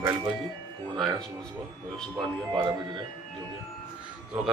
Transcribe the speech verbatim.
पहले जी फोन आया सुबह सुबह, मेरे सुबह नहीं है बारह बजे रहे जो भी तो